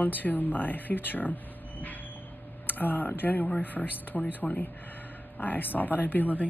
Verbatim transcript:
On to my future. Uh, January first, twenty twenty, I saw that I'd be living